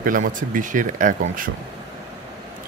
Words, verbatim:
পেলাম হচ্ছে বিশের এক অংশ।